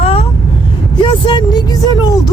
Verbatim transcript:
Ya sen ne güzel oldun.